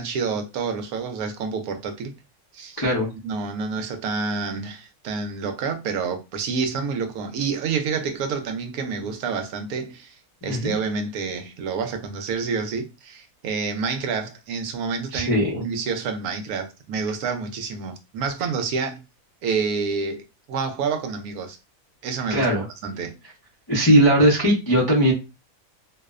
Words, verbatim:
chido todos los juegos, o sea, es compu portátil. Claro. No, no, no está tan, tan loca, pero pues sí, está muy loco. Y oye, fíjate que otro también que me gusta bastante, este, Ujú. obviamente lo vas a conocer sí o sí. eh, Minecraft, en su momento también fui Sí. muy vicioso al Minecraft, me gustaba muchísimo. Más cuando hacía, eh, cuando jugaba con amigos, eso me gustaba Claro. bastante. Sí, la verdad es que yo también.